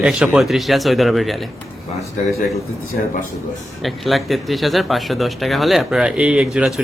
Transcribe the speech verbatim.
একশো পঁয়ত্রিশ Real Saudi আরবের রিয়ালে, এক লাখ তেত্রিশ হাজার পাঁচশো দশ টাকা হলে আপনারা এই এক জোড়া